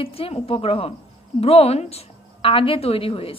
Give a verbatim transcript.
কৃত্রিম উপগ্রহ ব্রোঞ্জ আগে তৈরি হয়েছে।